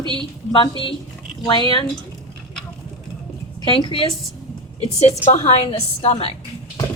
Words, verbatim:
bumpy, bumpy gland, pancreas, it sits behind the stomach.